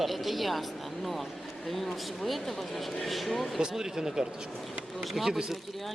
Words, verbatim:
Это ясно, но помимо всего этого, значит, еще... Посмотрите на карточку. Какие